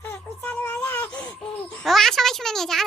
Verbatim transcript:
সবাই শুনে নিয়েছে।